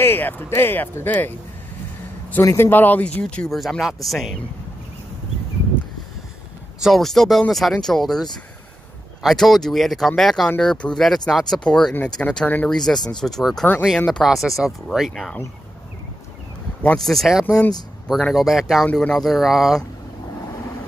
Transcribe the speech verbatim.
day after day after day. So when you think about all these YouTubers, I'm not the same. So we're still building this Head and Shoulders. I told you we had to come back under, prove that it's not support, and it's going to turn into resistance, which we're currently in the process of right now. Once this happens, we're going to go back down to another uh,